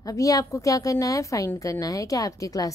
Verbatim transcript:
अभी आपको क्या करना है, फाइंड करना है कि आपके क्लास